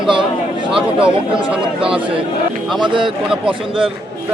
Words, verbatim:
স্বাগত অগ্রিম স্বাগত জানাচ্ছি আমাদের কোনো পছন্দের